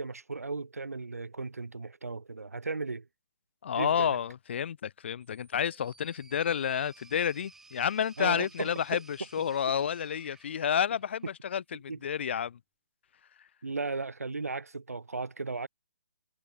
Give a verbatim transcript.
مشهور قوي وبتعمل كونتنت ومحتوى كده، هتعمل ايه؟ ايه في اه بالك؟ فهمتك فهمتك انت عايز تحطني في الدايره اللي في الدايره دي يا عم. انت اه. عارفني لا بحب الشهره ولا ليا فيها، انا بحب اشتغل في المداري يا عم. لا لا، خلينا عكس التوقعات كده وعكس